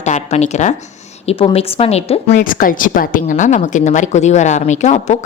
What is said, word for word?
Add பண்ணிக்கிறேன். இப்போ mix பண்ணிவிட்டு மினிட்ஸ் கழித்து பார்த்திங்கன்னா நமக்கு இந்த மாதிரி கொதி வர ஆரம்பிக்கும். அப்போது